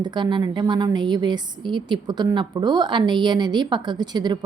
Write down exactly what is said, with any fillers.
ఎందుకన్నానంటే మనం నెయ్యి వేసి తిప్పుతున్నప్పుడు ఆ నెయ్యి అనేది పక్కకు చెదిరిపోతుంది.